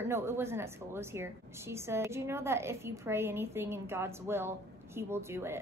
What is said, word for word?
no, it wasn't at school, it was here. She said, did you know that if you pray anything in God's will, he will do it?